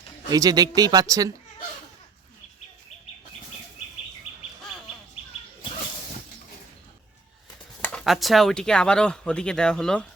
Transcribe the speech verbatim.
এই যে দেখতেই পাচ্ছেন আচ্ছা ওইটিকে আবারও ওদিকে দেওয়া হলো।